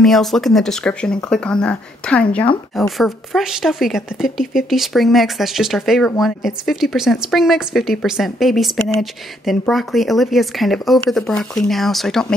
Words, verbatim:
meals, look in the description and click on the time jump. So for fresh stuff, we got the fifty fifty spring mix. That's just our favorite one. It's fifty percent spring mix, fifty percent baby spinach, then broccoli. Olivia's kind of over the broccoli now, so I don't make